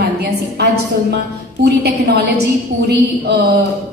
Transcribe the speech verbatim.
ਆਉਂਦੀਆਂ ਸੀ। ਅੱਜ ਫਿਲਮਾਂ ਪੂਰੀ ਟੈਕਨੋਲੋਜੀ, ਪੂਰੀ